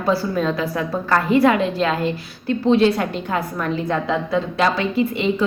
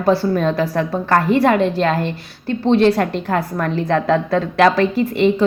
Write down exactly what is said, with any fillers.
पासून मिळत असतात, पण काही झाडं जी आहे ती पूजेसाठी खास मानली जातात. तर त्यापैकीच एक